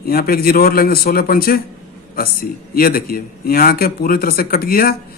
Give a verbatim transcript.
यहाँ पे एक जीरो और लेंगे, सोलह पंचे अस्सी। ये देखिए यहाँ के पूरी तरह से कट गया।